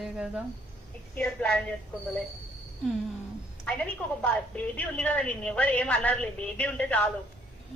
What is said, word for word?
కదా next year plan చేసుకుందలే. అయినా నీకు ఒక బేబీ ఉంది కదా, నిన్ను ఎవరు ఏం అనర్లే, బేబీ ఉంటే చాలు.